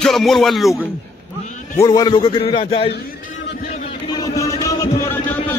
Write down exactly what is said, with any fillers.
चलो मोल वाले लोग मोल वाले लोग के